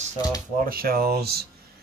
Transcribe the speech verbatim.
stuff, a lot of shells.